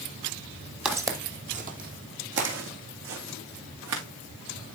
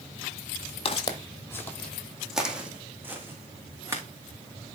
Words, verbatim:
(no speech)